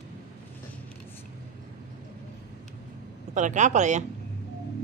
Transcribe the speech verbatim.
Para acá, para allá.